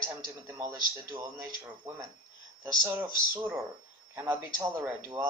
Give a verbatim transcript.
attempt to demolish the dual nature of women. The sword of Surur cannot be tolerated. Dual